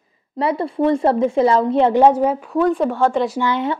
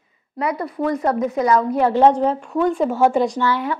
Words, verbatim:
मैं तो फूल शब्द से लाऊंगी। अगला जो है फूल से बहुत रचनाएं हैं